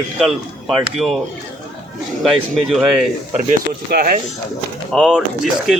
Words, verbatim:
political पार्टियों का इसमें जो है प्रवेश हो चुका है और जिसके